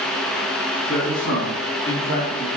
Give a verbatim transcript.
There is some. In fact,